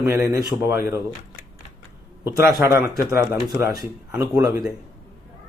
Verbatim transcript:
ಮೇಲೇನೆ ಶುಭವಾಗಿರೋದು. ಉತ್ತರಾಷಾಢ ನಕ್ಷತ್ರ ಧನುಸು ರಾಶಿ ಅನುಕೂಲವಿದೆ.